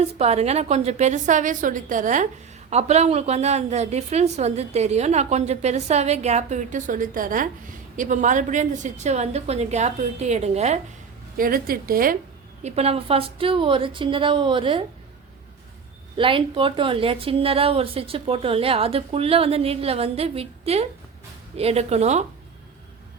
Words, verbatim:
பாருங்கள், நான் கொஞ்சம் பெருசாகவே சொல்லித்தரேன். அப்புறம் உங்களுக்கு வந்து அந்த டிஃப்ரென்ஸ் வந்து தெரியும். நான் கொஞ்சம் பெருசாகவே கேப்பு விட்டு சொல்லித்தரேன். இப்போ மறுபடியும் அந்த ஸ்டிச்சை வந்து கொஞ்சம் கேப்பு விட்டு எடுங்க. எடுத்துட்டு இப்போ நம்ம ஃபஸ்ட்டு ஒரு சின்னதாக ஒரு லைன் போட்டோம் இல்லையா, சின்னதாக ஒரு ஸ்டிச்சு போட்டோம் இல்லையா, அதுக்குள்ளே வந்து நீடில் வந்து விட்டு எடுக்கணும்.